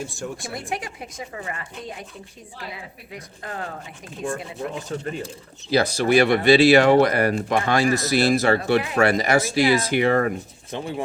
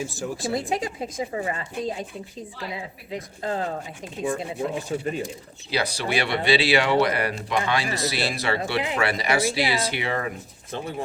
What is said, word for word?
I'm so excited. Can we take a picture for Rafi? I think he's gonna fish. Oh, I think he's we're, gonna. We're also videoing this. Yes, so we have a video, and behind the scenes, our good friend Esty is here, and.